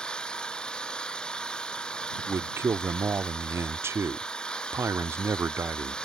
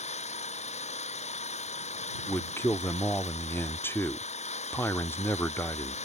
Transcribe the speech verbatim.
would kill them all in the end too. Pyrans never died in